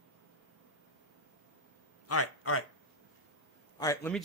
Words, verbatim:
All right, all right. All right, let me